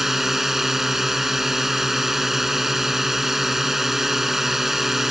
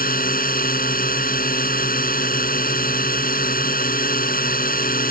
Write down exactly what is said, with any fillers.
(no speech)